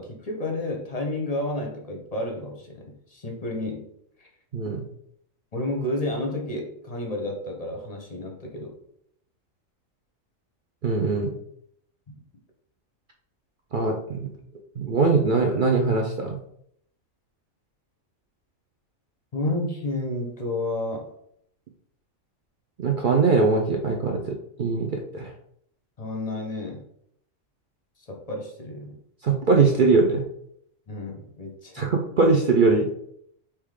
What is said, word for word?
結局あれ、タイミング合わないとかいっぱいあるのかもしれない。シンプルに。うん。俺も偶然あの時カーニバルだったから話になったけど。うんうん。あ、ワンに何、何話したワンキュンとは、なんか変わんないね、ワンキュン相変わらず。いい意味で。変わんないね。さっぱりしてるよね。さっぱりしてるよね。うん、めっちゃ。さっぱりしてるよね。